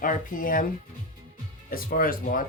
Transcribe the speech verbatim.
R P M as far as launch